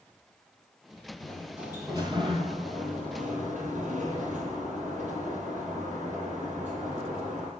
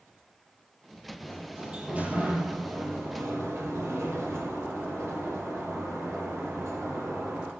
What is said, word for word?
(no speech)